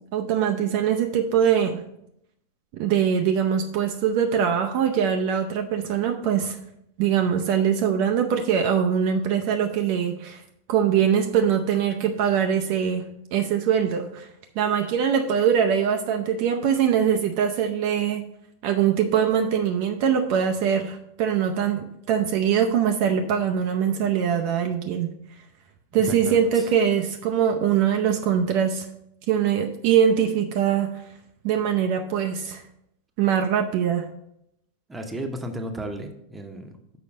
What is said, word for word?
automatizan ese tipo de, de, digamos, puestos de trabajo, ya la otra persona, pues, digamos, sale sobrando porque a una empresa lo que le conviene es pues no tener que pagar ese, ese sueldo. La máquina le puede durar ahí bastante tiempo y si necesita hacerle algún tipo de mantenimiento lo puede hacer, pero no tan, tan seguido como estarle pagando una mensualidad a alguien. Entonces sí siento Exactamente. que es como uno de los contras que uno identifica de manera pues más rápida. Así es bastante notable en